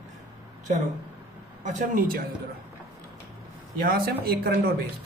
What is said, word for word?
चलो अच्छा नीचे आ जाओ जरा, यहाँ से हम एक करंट और भेजते हैं।